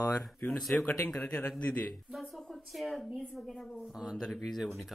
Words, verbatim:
और पीयू ने सेब कटिंग करके रख दी थी, बस वो कुछ बीज वगैरह वो अंदर बीज है वो निकाल